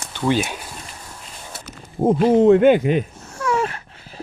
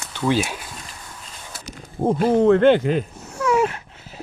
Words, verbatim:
Tu je. Uhu, je weg, hé.